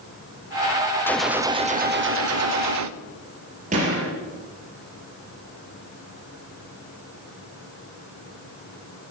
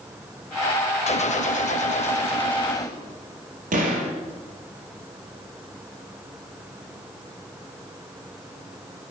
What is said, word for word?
(no speech)